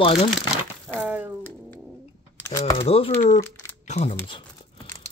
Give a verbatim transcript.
Buy them. Uh, uh, those are condoms.